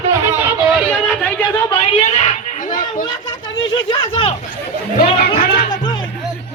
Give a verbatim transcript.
બાયડીઓના થઈ જશો બાયડીઓના. અરે ઓળખા તમે શું થયા છો?